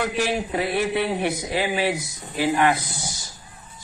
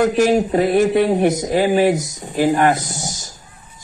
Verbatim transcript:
working, creating His image in us.